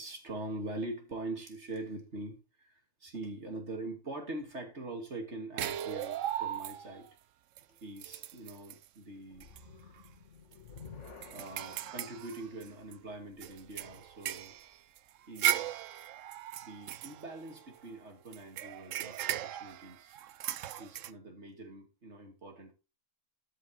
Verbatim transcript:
Strong, valid points you shared with me. See, another important factor also I can add here from my side is, you know, the uh, contributing to an unemployment in India. So, is the imbalance between urban and rural job opportunities is another major, you know, important